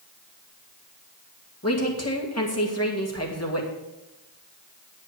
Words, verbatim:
We take two and see three newspapers a week.